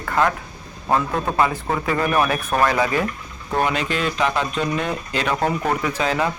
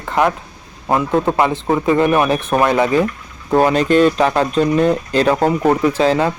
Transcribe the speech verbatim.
খাট অন্তত পালিশ করতে গেলে অনেক সময় লাগে, তো অনেকে টাকার জন্য এরকম করতে চায় না।